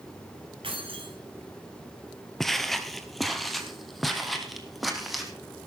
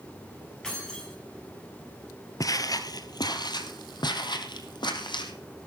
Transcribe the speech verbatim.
(no speech)